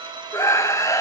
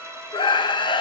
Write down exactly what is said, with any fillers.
(no speech)